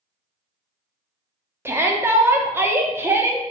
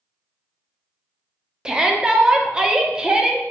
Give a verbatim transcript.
ten dollars? Are you kidding?